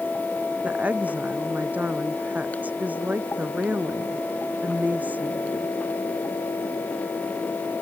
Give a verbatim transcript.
The exile, my darling pet, is like the railing, emaciated.